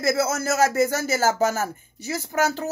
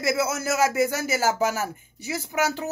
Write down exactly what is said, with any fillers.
bébé, on aura besoin de la banane. Juste prendre trois